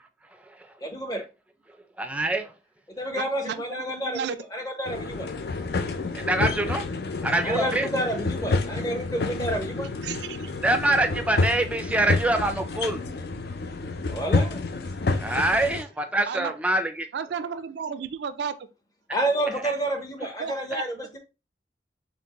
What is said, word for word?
Jadi kau ber. Ay. Kita pergi apa sih? Mana nak kata? Ada kata ada begini. Kita kan suno. Ada juga ber. Ada begini. Ada rute kita ada begini. Dah marah jiba deh. Bisi ada juga mama cool. Wala. Ay, patasa malagi. Asa apa kita ada begini macam tu? Ada orang pakai ada begini. Ada aja ada meski.